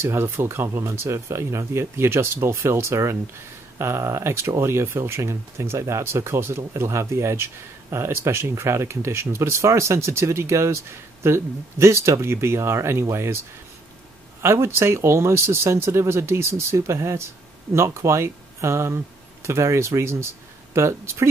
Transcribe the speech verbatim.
who has a full complement of, uh, you know, the the adjustable filter and uh, extra audio filtering and things like that. So of course it'll it'll have the edge, uh, especially in crowded conditions. But as far as sensitivity goes, the this W B R anyway is, I would say, almost as sensitive as a decent superhet. Not quite, um, for various reasons, but it's pretty